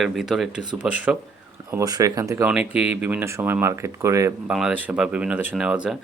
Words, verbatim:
এর ভিতরে একটি সুপার শপ। অবশ্যই এখান থেকে অনেকেই বিভিন্ন সময় মার্কেট করে বাংলাদেশে বা বিভিন্ন দেশে নেওয়া যায়।